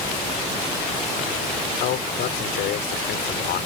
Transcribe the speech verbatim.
Oh, that's a curious. It's a block.